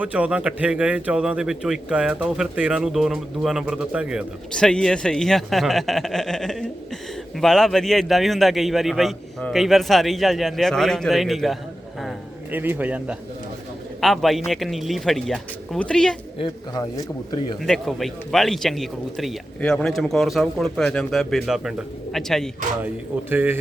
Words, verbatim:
ਉਹ ਚੌਦਾਂ ਇਕੱਠੇ ਗਏ, ਚੌਦਾਂ ਦੇ ਵਿੱਚੋਂ ਇੱਕ ਆਇਆ ਤਾਂ ਉਹ ਫਿਰ ਤੇਰਾਂ ਨੂੰ ਦੋ ਨੰਬਰ ਦੂਆ ਨੰਬਰ ਦਿੱਤਾ ਗਿਆ ਤਾਂ। ਸਹੀ ਹੈ ਸਹੀ ਆ, ਬਾਲਾ ਵਧੀਆ। ਇਦਾਂ ਵੀ ਹੁੰਦਾ ਕਈ ਵਾਰੀ ਬਾਈ, ਕਈ ਵਾਰ ਸਾਰੇ ਹੀ ਚੱਲ ਜਾਂਦੇ ਆ, ਕੋਈ ਆਉਂਦਾ ਹੀ ਨਹੀਂਗਾ। ਹਾਂ ਇਹ ਵੀ ਹੋ ਜਾਂਦਾ। ਆ ਬਾਈ ਨੇ ਇੱਕ ਨੀਲੀ ਫੜੀ ਆ, ਕਬੂਤਰੀ ਹੈ ਇਹ? ਹਾਂ ਇਹ ਕਬੂਤਰੀ ਆ। ਦੇਖੋ ਬਾਈ ਬਾਲੀ ਚੰਗੀ ਕਬੂਤਰੀ ਆ। ਇਹ ਆਪਣੇ ਚਮਕੌਰ ਸਾਹਿਬ ਕੋਲ ਪੈ ਜਾਂਦਾ ਬੇਲਾ ਪਿੰਡ। ਅੱਛਾ ਜੀ। ਹਾਂ ਜੀ ਉੱਥੇ